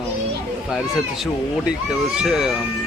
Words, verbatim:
Fire service order